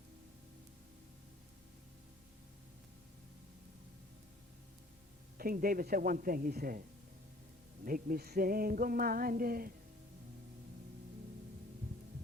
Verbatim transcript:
King David said one thing. He said, make me single-minded.